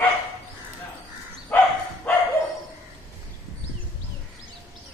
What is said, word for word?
(no speech)